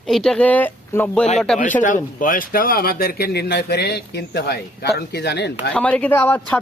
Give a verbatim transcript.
এইটাকে নব্বই লটে আপনি ছেড়ে দেবেন। বয়সটাও আমাদেরকে নির্ণয় করে কিনতে হয়, কারণ কি জানেন ভাই, আমার কিন্তু আবার